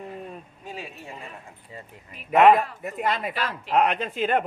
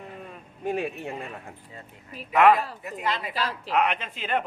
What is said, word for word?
มีเลขอีหยังในล่ะครับเดี๋ยวสิอ่านให้ฟังอ่าจังซี่เด้อ